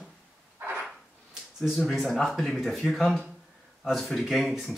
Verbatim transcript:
Es ist übrigens ein acht Millimeter Vierkant, also für die gängigsten